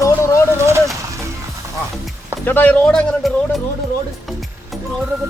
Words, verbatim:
Road road road ആ ചേട്ടാ ഈ റോഡ് എങ്ങനെയുണ്ട്? റോഡ് റോഡ് റോഡ് ഈ റോഡിനെ